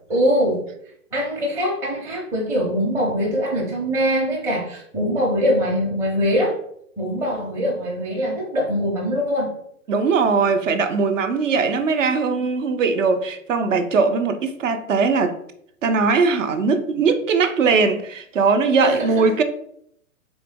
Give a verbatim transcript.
Ồ, ăn cái khác ăn khác với kiểu bún bò Huế tôi ăn ở trong Nam với cả bún bò Huế ở ngoài ngoài Huế lắm. Bún bò Huế ở ngoài Huế là rất đậm mùi mắm luôn. Đúng rồi, phải đậm mùi mắm như vậy nó mới ra hương hương vị được. Xong rồi bà trộn với một ít sa tế là ta nói họ nức nhức cái nách liền. Trời ơi nó dậy mùi kinh